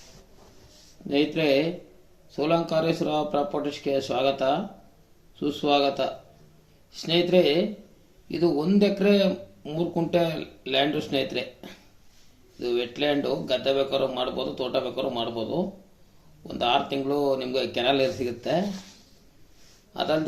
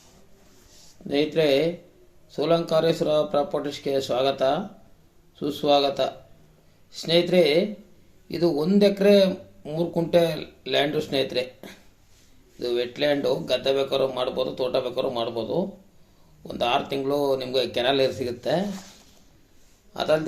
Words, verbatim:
ಸ್ನೇಹಿತರೆ, ಸೋಲಂಕಾರೇಶ್ವರ ಪ್ರಾಪರ್ಟೀಸ್ಗೆ ಸ್ವಾಗತ ಸುಸ್ವಾಗತ. ಸ್ನೇಹಿತರೆ, ಇದು ಒಂದು ಎಕರೆ ಮೂರು ಕುಂಟೆ ಲ್ಯಾಂಡು. ಸ್ನೇಹಿತರೆ, ಇದು ವೆಟ್ ಲ್ಯಾಂಡು. ಗದ್ದೆ ಬೇಕಾದ್ರೂ ಮಾಡ್ಬೋದು, ತೋಟ ಬೇಕಾದ್ರೂ ಮಾಡ್ಬೋದು. ಒಂದು ಆರು ತಿಂಗಳು ನಿಮಗೆ ಕೆನಾಲ್ ನೀರು ಸಿಗುತ್ತೆ. ಅದಲ್ಲದೆ